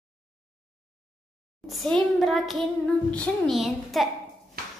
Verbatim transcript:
Sembra che non c'è niente.